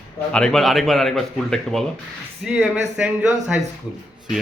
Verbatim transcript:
আরেকবার আরেকবার আরেকবার স্কুলটা একটু বলো। CMS Saint Johns high school.